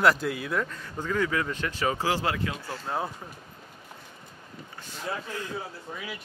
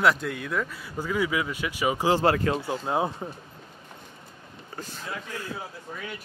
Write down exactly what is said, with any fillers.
that day either. It was gonna be a bit of a shit show. Khalil's about to kill himself now. We're gonna